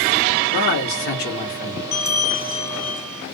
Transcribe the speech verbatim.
Ah, essential, my friend.